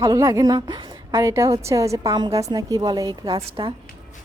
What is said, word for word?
ভালো লাগে না। আর এটা হচ্ছে ওই যে পাম গাছ না কি বলে এই গাছটা,